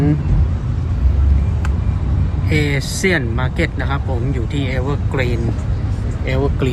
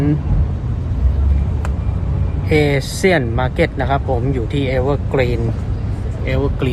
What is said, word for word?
เอเชียนมาร์เก็ตนะครับผมอยู่ที่เอเวอร์กรีนเอเวอร์กรีน